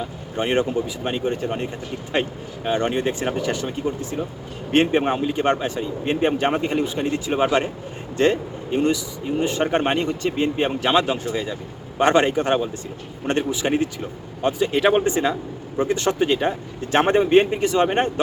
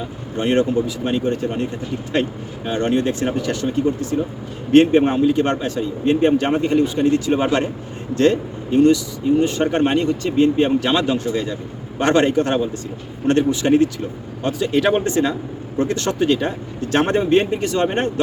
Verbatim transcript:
রনি রকম ভবিষ্যৎবাণী করেছে, রনির ক্ষেত্রে ঠিক তাই। রনিও দেখছেন আপনি শেষ সময় কী করতেছিল, বিএনপি এবং আওয়ামী লীগকে বারবার সরি বিএনপি এবং জামাতকে খালি উস্কানি দিচ্ছিল বারবারে যে ইউনুস ইউনুস সরকার মানেই হচ্ছে বিএনপি এবং জামাত ধ্বংস হয়ে যাবে, বারবার এই কথাটা বলতেছিল, ওনাদেরকে উস্কানি দিচ্ছিল। অথচ এটা বলতেছে না প্রকৃত সত্য যেটা, জামাত এবং বিএনপির কিছু হবে না।